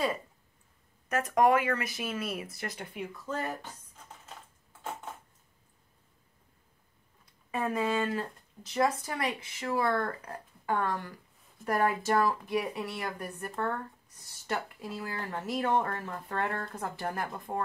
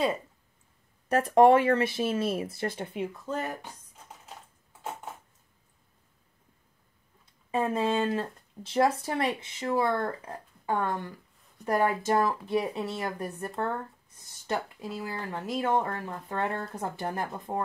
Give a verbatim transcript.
it. That's all your machine needs. Just a few clips. And then just to make sure um, that I don't get any of the zipper stuck anywhere in my needle or in my threader, because I've done that before.